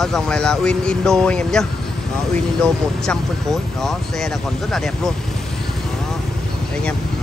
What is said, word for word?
Dòng này là Win Indo anh em nhé. Đó, Win Indo một trăm phân khối. Đó, xe là còn rất là đẹp luôn. Đó, đây anh em.